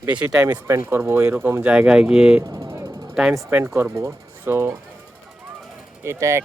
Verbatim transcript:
বেশি time spend করব, এরকম জায়গায় গিয়ে টাইম স্পেন্ড করব। সো এটা